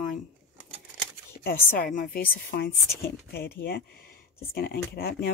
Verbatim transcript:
Uh, sorry, my VersaFine stamp pad here. Just going to ink it up. Now